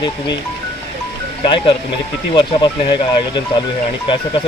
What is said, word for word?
तुम्ही काय करतो, म्हणजे किती वर्षापासून हे आयोजन चालू आहे आणि कसं कसं